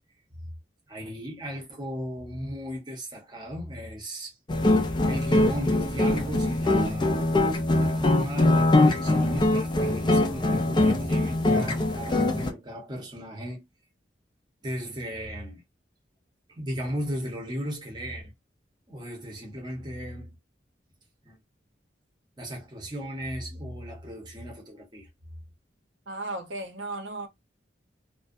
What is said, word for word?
Hay algo muy destacado, es el guión, los diálogos y la, la forma de la dirección y el protagonismo, la propia química y carácter de cada personaje desde, digamos, desde los libros que leen o desde simplemente las actuaciones o la producción y la fotografía. Ah, ok, no, no.